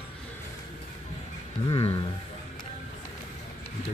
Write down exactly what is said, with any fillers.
Hmm.